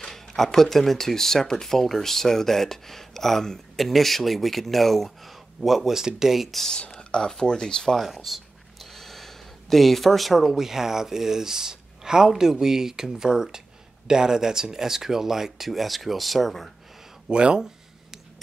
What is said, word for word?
I put them into separate folders so that um, initially we could know what was the dates uh, for these files. The first hurdle we have is, how do we convert data that's in SQLite to S Q L Server? Well,